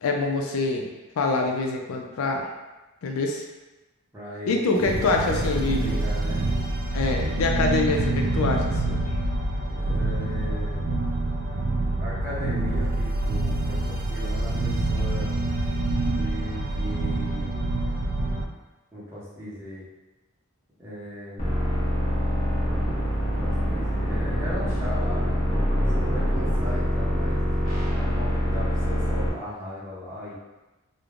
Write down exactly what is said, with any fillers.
é bom você falar de vez em quando pra, entendeu? Pra e tu, o que é que tu acha assim de, é, de academia, assim, o que é que tu acha assim? É, a academia, tipo, é uma pessoa que, como posso dizer, é, é relaxar.